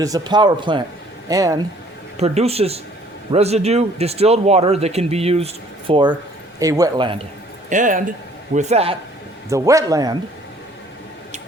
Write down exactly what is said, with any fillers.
is a power plant and produces residue distilled water that can be used for a wetland. And with that, the wetland